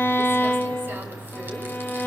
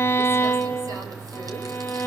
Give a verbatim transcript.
disgusting sound of food.